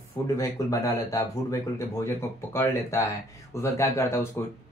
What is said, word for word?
food vehicle बना लेता है, फूड व्हीकल के भोजन को पकड़ लेता है, उस पर क्या करता है, उसको